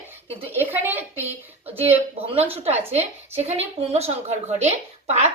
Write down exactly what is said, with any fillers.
কিন্তু এখানে একটি যে ভগ্নাংশটা আছে সেখানে পূর্ণ সংখ্যার ঘরে পাঁচ